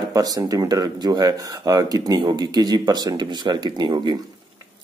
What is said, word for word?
पर सेंटीमीटर जो है आ, कितनी होगी, केजी पर सेंटीमीटर स्क्वायर कितनी होगी।